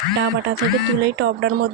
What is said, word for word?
ডাবাটা থেকে তুলেই টবটার মধ্যে